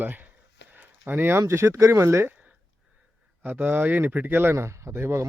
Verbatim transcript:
आणि आमचे शेतकरी म्हणले आता येणे फिट केलाय ना, आता हे बघा